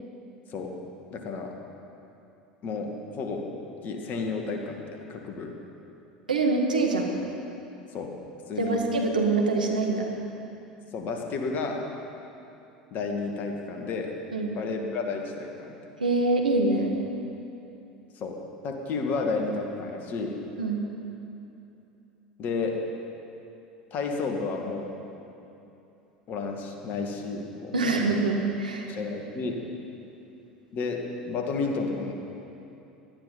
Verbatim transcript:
そう。だから、もうほぼき専用体育館みたいな各部。え、めっちゃいいじゃん。そう。普通じゃあバスケに、部と揉めたりしないんだ。そう、バスケ部がだいに体育館で、うん。バレー部がだいいち体育館みたいな。へえ、いいね。そう。卓球部はだいに体育館やし、うん。で、体操部はもうおらんし、ないし、もう何もしてないし、で、バドミントンとかも